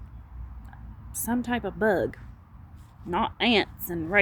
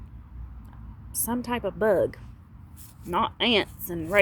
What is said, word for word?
some type of bug, not ants and